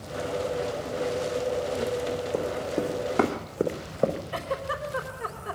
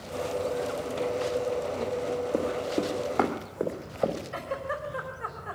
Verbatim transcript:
(no speech)